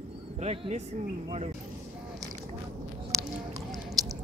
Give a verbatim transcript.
Right, nice.